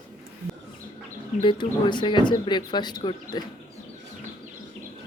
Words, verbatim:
বেতু বসে গেছে ব্রেকফাস্ট করতে।